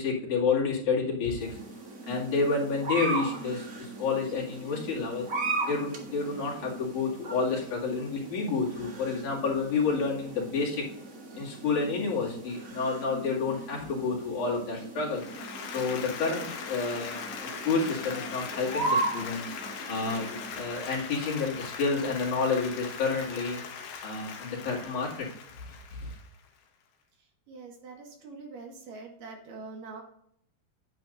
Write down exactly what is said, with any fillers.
they've already studied the basics, and they when, when they reach this, this college and university level, they do, they do not have to go through all the struggle in which we go through. For example, when we were learning the basic in school and university, now now they don't have to go through all of that struggle. So the current uh, school system is not helping the students uh, uh, and teaching them the skills and the knowledge which is currently uh, in the current market. Yes, that is truly well said that uh, now